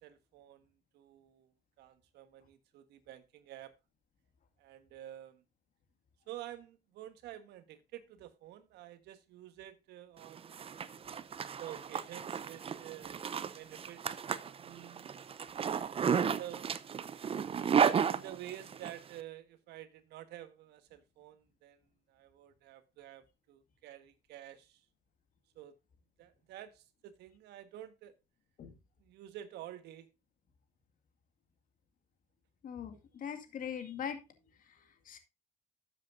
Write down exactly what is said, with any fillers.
cell phone to transfer money through the banking app. And um, so I'm once I'm addicted to the phone, I just use it uh, on the occasions which uh, benefits me in the in the ways that uh, if I did not have a cell phone, then I would have to have to carry cash. So that that's the thing. I don't uh, use it all day. Oh, that's great. But